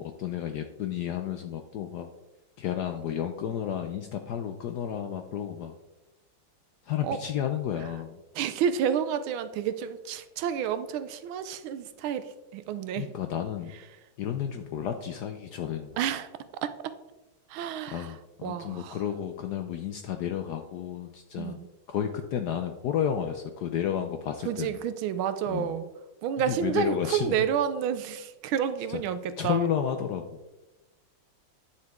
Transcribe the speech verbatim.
어떤 애가 예쁘니 하면서 막 또 막 걔랑 뭐 연 끊어라, 인스타 팔로우 끊어라 막 그러고 막 사람 어? 미치게 하는 거야. 되게 죄송하지만 되게 좀 집착이 엄청 심하신 스타일이었네. 그러니까 나는 이런 데인 줄 몰랐지, 사귀기 전에는. 아, 아무튼 뭐 와. 그러고 그날 뭐 인스타 내려가고 진짜 음. 거의 그때 나는 호러 영화였어. 그 내려간 거 봤을 그지, 때는. 그지, 맞아. 어, 뭔가 이게 왜 심장이 푹 내려가지? 내려앉는 그런 진짜 기분이었겠다. 철렁하더라고.